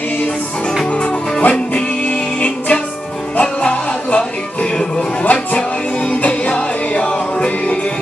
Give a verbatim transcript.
When being just a lad like you, I joined the I R A.